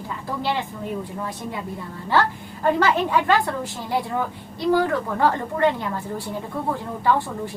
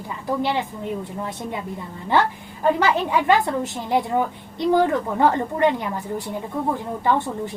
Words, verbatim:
တော့မြဲတဲ့စလုံးလေးကိုကျွန်တော်ရှင်းပြပေးတာပါနော်အဲ့ဒီမှာ in advance solution လဲကျွန်တော် email တို့ပေါ့နော်အဲ့လိုပို့တဲ့နေရာမှာ solution လဲတခုခုကျွန်တော်တောင်းဆိုလို့